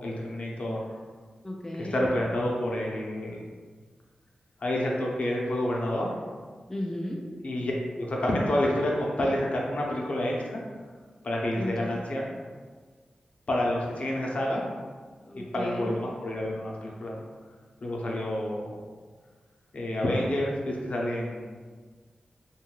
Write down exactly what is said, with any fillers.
el Terminator, que está Okey. representado por el ahí ese actor que fue gobernador. Y ya, o sea, cambian toda la historia con tal de sacar una película extra para que les dé Okey. ganancia para los que siguen esa saga y pagan por Okey. demás por ir a ver nuevas películas. Luego salió, eh, Avengers, ves que salen